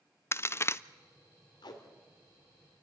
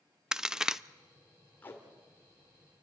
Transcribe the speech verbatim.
(no speech)